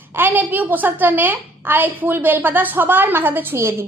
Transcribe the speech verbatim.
এই নে পিউ প্রসাদটা নে, আর এই ফুল বেলপাতা সবার মাথাতে ছুঁয়ে দিবি।